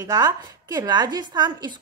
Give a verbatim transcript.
कि राजस्थान